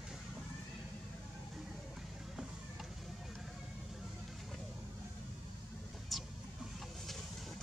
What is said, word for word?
(no speech)